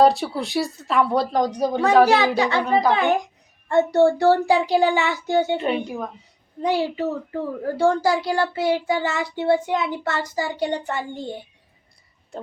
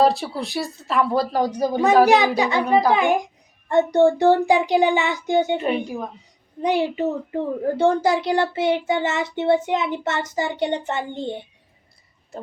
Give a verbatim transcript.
वरची खुशीच थांबवत नव्हती तर बोलली जाऊ दे व्हिडिओ बनवून टाकू. दोन तारखेला लास्ट दिवस आहे ट्वेंटी वन नाही टू टू दोन तारखेला पेटचा लास्ट दिवस आहे आणि पाच तारखेला चालली आहे.